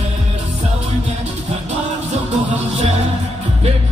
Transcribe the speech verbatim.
(no speech)